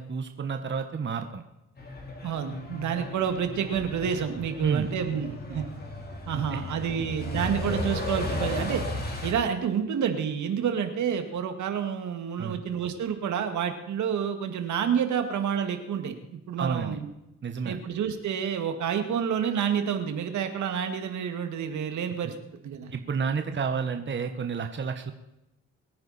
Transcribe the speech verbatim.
చూసుకున్న తర్వాతే మారతాం. అవును. దానికి కూడా ఒక ప్రత్యేకమైన ప్రదేశం మీకు హ్మ్. అంటే హ్మ్. ఆహా! అది దాన్ని కూడా చూసుకోవాల్సిన పని అంటే ఇలా అంటే ఉంటుందండి. ఎందువల్లంటే పూర్వకాలం ముందు హ్మ్. వచ్చిన వస్తువులు కూడా వాటిల్లో కొంచెం నాణ్యతా ప్రమాణాలు ఎక్కువుంటాయి. ఇప్పుడు మనం అవునండి. నిజమే అది. ఇప్పుడు చూస్తే ఒక ఐఫోన్‌లోనే నాణ్యత ఉంది. మిగతా ఎక్కడ నాణ్యత అనేటువంటిది లే లేని పరిస్థితి ఉంది గదా! ఇప్పుడు నాణ్యత కావాలంటే కొన్ని లక్షల లక్షలు